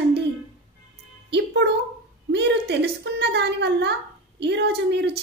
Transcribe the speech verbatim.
ఇప్పుడు మీరు తెలుసుకున్న దాని వల్ల ఈరోజు మీరు